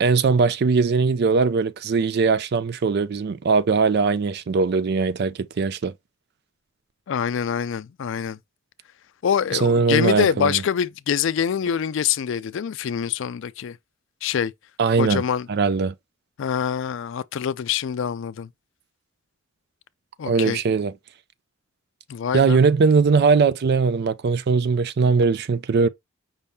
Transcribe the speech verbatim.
En son başka bir gezine gidiyorlar. Böyle kızı iyice yaşlanmış oluyor. Bizim abi hala aynı yaşında oluyor dünyayı terk ettiği yaşla. Aynen aynen aynen. O, e, o Sanırım onunla gemide alakalı. başka bir gezegenin yörüngesindeydi değil mi filmin sonundaki şey, Aynen kocaman. herhalde. Ha, hatırladım, şimdi anladım. Öyle bir Okey. şeydi. Vay Ya be. yönetmenin adını hala hatırlayamadım. Bak konuşmamızın başından beri düşünüp duruyorum.